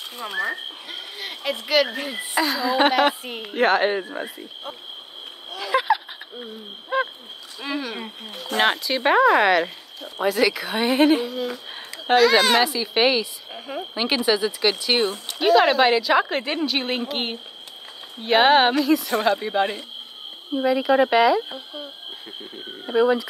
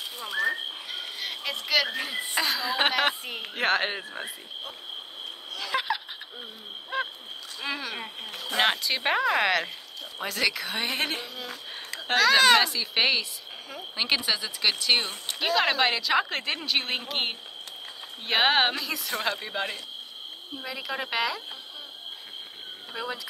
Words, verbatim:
You want more? It's good, but it's so messy. Yeah, it is messy. Mm-hmm. Not too bad. Was it good? Mm-hmm. That is a messy face. Mm-hmm. Lincoln says it's good too. You got a bite of chocolate, didn't you, Linky? Yum. He's so happy about it. You ready to go to bed? Mm-hmm. Everyone's